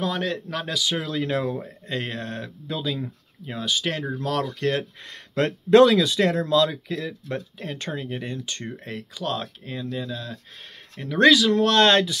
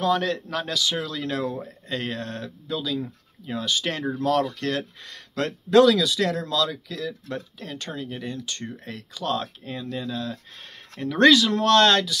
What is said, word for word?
on it, not necessarily, you know, a uh, building, you know, a standard model kit, but building a standard model kit, but and turning it into a clock. And then, uh, and the reason why I decided